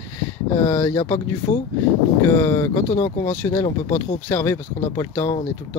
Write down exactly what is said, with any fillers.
il euh, n'y a pas que du faux. Donc euh, quand on est en conventionnel, on ne peut pas trop observer parce qu'on n'a pas le temps, on est tout le temps